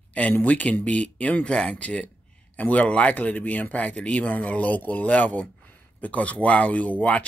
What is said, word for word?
And we can be impacted, and we're likely to be impacted even on a local level, because while we were watching